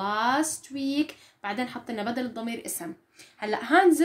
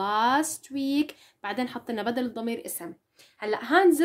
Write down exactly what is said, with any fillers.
last week بعدين حطينا بدل الضمير اسم. هلا هنزل